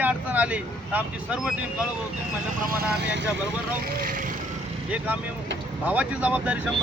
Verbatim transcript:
अडचण आली तर आमची सर्व टीम कळवतो माझ्याप्रमाणे आम्ही यांच्या बरोबर राहू. एक आम्ही भावाची जबाबदारी शंभर